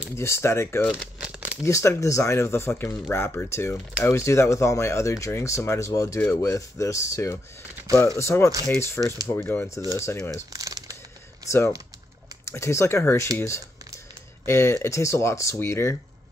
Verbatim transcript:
the aesthetic of the aesthetic design of the fucking wrapper too. I always do that with all my other drinks, so might as well do it with this too. But let's talk about taste first before we go into this anyways. So, it tastes like a Hershey's. It, it tastes a lot sweeter.